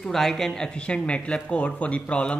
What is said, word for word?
To write an efficient MATLAB code for the problem